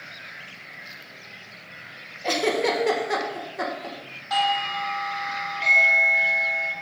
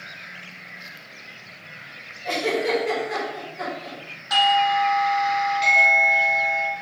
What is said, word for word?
(no speech)